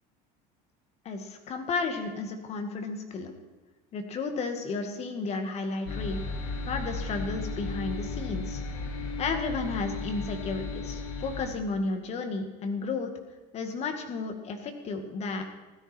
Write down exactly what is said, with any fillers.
Yes, comparison is a confidence killer. The truth is, you're seeing their highlight reel, not the struggles behind the scenes. Everyone has insecurities. Focusing on your journey and growth is much more effective than